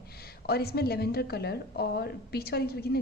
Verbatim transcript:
और इसमें lavender colour और बीच वाली लड़की ने